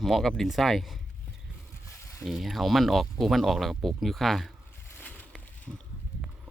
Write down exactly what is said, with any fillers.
เหมาะกับดินทรายนี่เอามันออกกูมันออกแล้วก็ปลูกยูคา